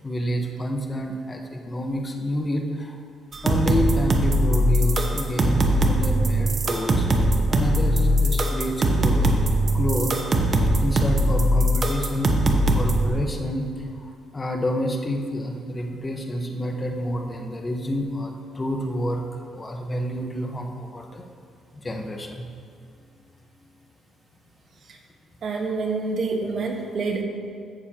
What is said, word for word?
Village functioned as economic unit only family produced again mother-made tools, another stitched clothes instead of competition corporation. Uh, domestic uh, reputations mattered more than the resume or truth work was valued long over the generation. And when the woman played